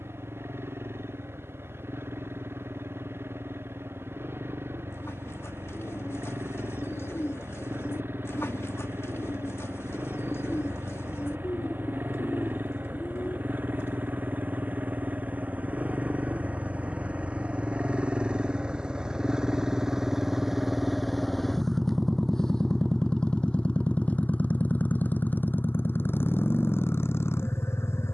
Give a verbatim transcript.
(no speech)